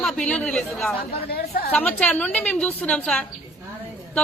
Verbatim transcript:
మా పిల్లలు రిలీజ్ కావాలి. సంవత్సరం నుండి మేము చూస్తున్నాం సార్.